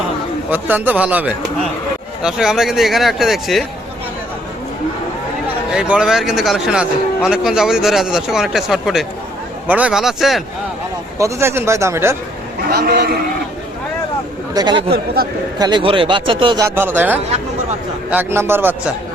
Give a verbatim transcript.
অত্যন্ত ভালো হবে। দর্শক আমরা কিন্তু এখানে একটা দেখছি, এই বড় ভাইয়ের কিন্তু কালেকশন আছে, অনেকক্ষণ যাবতীয় ধরে আছে দর্শক, অনেকটা শর্টপটে। বড় ভাই ভালো আছেন? কত চাইছেন ভাই দাম এটার? খালি খালি ঘুরে, বাচ্চা তো জাত ভালো তাই না? এক নম্বর বাচ্চা।